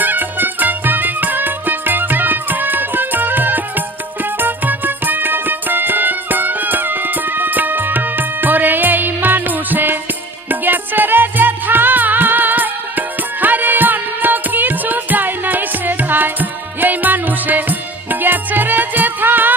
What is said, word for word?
গেছে রে যেথায়